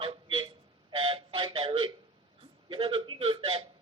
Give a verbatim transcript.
out again and fight our way. The other thing is that